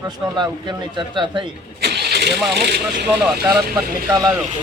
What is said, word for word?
પ્રશ્નોના ઉકેલની ચર્ચા થઈ, જેમાં અમુક પ્રશ્નોનો હકારાત્મક નિકાલ આવ્યો.